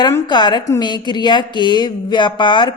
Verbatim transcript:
कर्म कारक में क्रिया के व्यापार